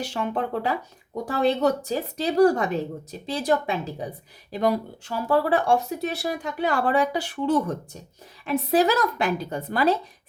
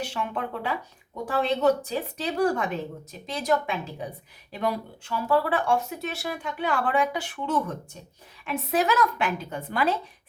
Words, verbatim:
সম্পর্কটা কোথাও এগোচ্ছে, স্টেবলভাবে এগোচ্ছে, পেজ অফ প্যান্টিকলস, এবং সম্পর্কটা অফ সিচুয়েশনে থাকলে আবারও একটা শুরু হচ্ছে। অ্যান্ড সেভেন অফ প্যান্টিকলস মানে